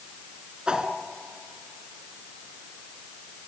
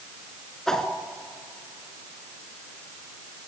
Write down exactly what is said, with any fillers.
(no speech)